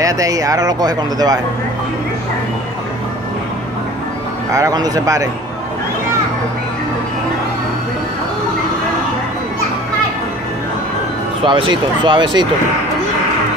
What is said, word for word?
Quédate ahí, ahora lo coge cuando te baje. Ahora cuando se pare. Suavecito, suavecito.